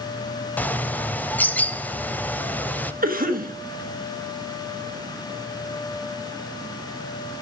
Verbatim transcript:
(no speech)